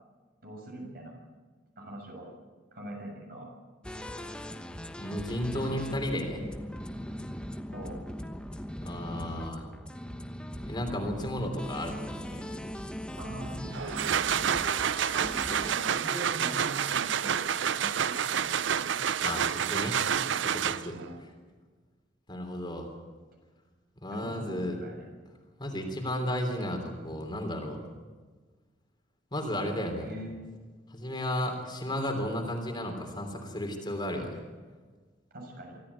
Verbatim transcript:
どうするみたいな話を考えてんねんけど。無尽蔵にふたりで。ああ、なんか持ち物とかあるの？なるほど。まず、まず一番大事なとこ、なんだろう。まずあれだよね。はじめは島がどんな感じなのか散策する必要があるよね。確かに。